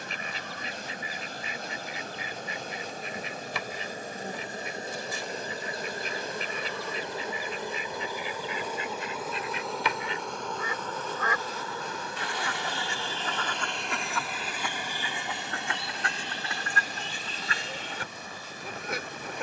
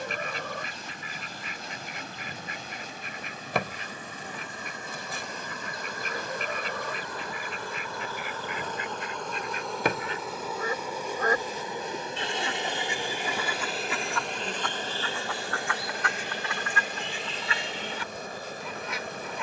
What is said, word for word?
(no speech)